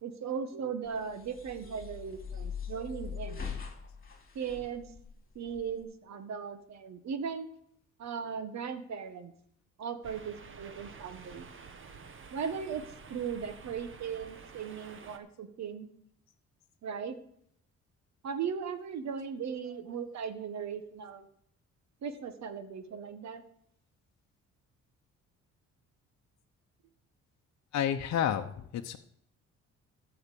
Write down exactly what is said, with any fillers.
It's also the different generations joining in. Kids, teens, adults, and even uh, grandparents all participate in some way. Whether it's through decorating, singing, or cooking, right? Have you ever joined a multi-generational Christmas celebration like that? I have. It's